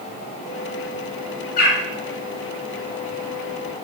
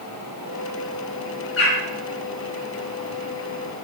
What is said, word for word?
(no speech)